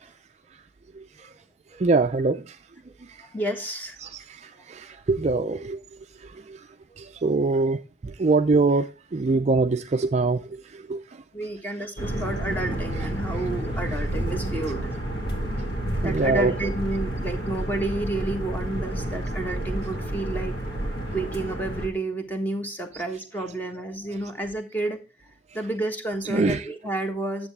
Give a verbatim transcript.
Yeah, hello. Yes. The, so, what you're we gonna discuss now? We can discuss about adulting and how adulting is viewed. That Yeah, okay. adulting, like nobody really warned us that adulting would feel like waking up every day with a new surprise problem. As you know, as a kid, the biggest concern that we had was